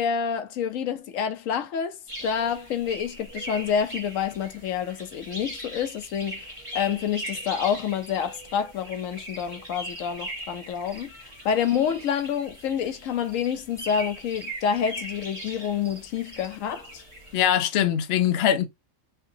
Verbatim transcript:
Der Theorie, dass die Erde flach ist, da finde ich, gibt es schon sehr viel Beweismaterial, dass es eben nicht so ist. Deswegen ähm, finde ich das da auch immer sehr abstrakt, warum Menschen dann quasi da noch dran glauben. Bei der Mondlandung, finde ich, kann man wenigstens sagen, okay, da hätte die Regierung Motiv gehabt. Ja, stimmt, wegen dem Kalten